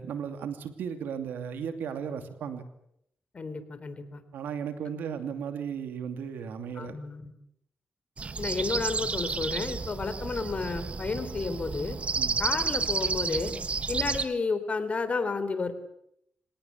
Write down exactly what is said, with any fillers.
நம்மள அந்த சுத்தி இருக்கிற அந்த இயற்கை அழக ரசிப்பாங்க. கண்டிப்பா, கண்டிப்பா. ஆனா எனக்கு வந்து அந்த மாதிரி வந்து அமையல. ஆமா. நான் என்னோட அனுபவத்த ஒண்ணு சொல்றேன். இப்ப வழக்கமா நம்ம பயணம் செய்யும்போது, ம். கார்ல போகும்போது, பின்னாடி உட்கார்ந்தா தான் வாந்தி வரும்.